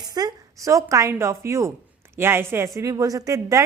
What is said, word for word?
that's so kind of you, या ऐसे ऐसे भी बोल सकते हैं दैट